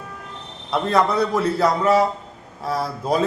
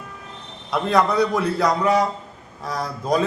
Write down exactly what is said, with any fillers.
আমি আপনাদের বলি যে আমরা দলে